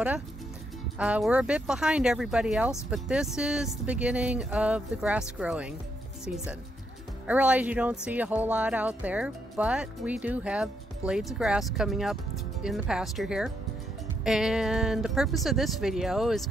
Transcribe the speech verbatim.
Uh, we're a bit behind everybody else, but this is the beginning of the grass growing season. I realize you don't see a whole lot out there, but we do have blades of grass coming up in the pasture here. And the purpose of this video is